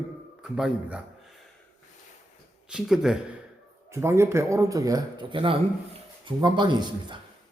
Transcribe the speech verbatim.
금방입니다. 싱크대 주방 옆에 오른쪽에 쫓겨난 중간방이 있습니다.